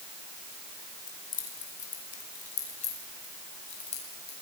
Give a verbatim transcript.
(no speech)